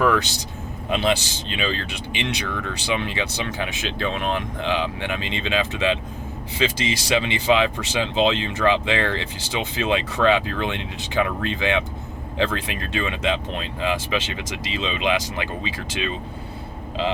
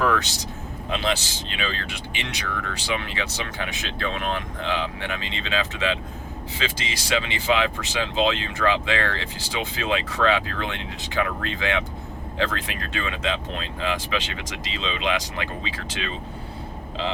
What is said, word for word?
first, unless, you know, you're just injured or some, you got some kind of shit going on. Um, and I mean, even after that fifty, seventy-five percent volume drop there, if you still feel like crap, you really need to just kind of revamp everything you're doing at that point, uh, especially if it's a deload lasting like a week or two.